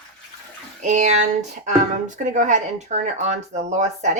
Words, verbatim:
And um, I'm just going to go ahead and turn it on to the lowest setting.